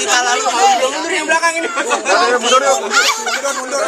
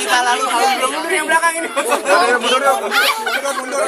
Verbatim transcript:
Lalu mundur yang belakang ini. Mundur, mundur, mundur.